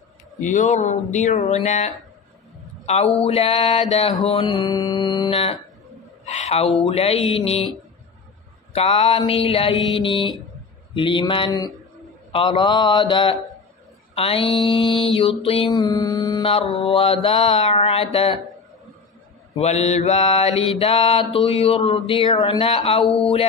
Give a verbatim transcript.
يرضعن أولادهن حولين كاملين لمن أراد أن يتم الرضاعة والوالدات يرضعن أولادهن